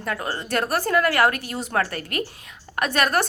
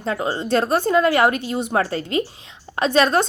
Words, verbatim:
ಜರ್ದೋಸಿನ ನಾವು ಯಾವ ರೀತಿ ಯೂಸ್ ಮಾಡ್ತಾ ಇದ್ವಿ, ಆ ಜರ್ದೋಸಿ